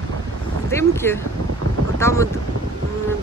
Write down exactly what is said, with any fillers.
дымки. Вот там вот